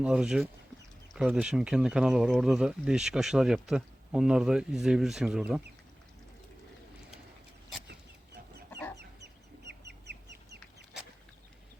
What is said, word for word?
Arıcı kardeşimin kendi kanalı var. Orada da değişik aşılar yaptı. Onları da izleyebilirsiniz oradan.